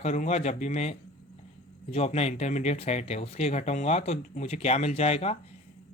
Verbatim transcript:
करूँगा, जब भी मैं जो अपना इंटरमीडिएट सेट है उसके घटाऊँगा तो मुझे क्या मिल जाएगा,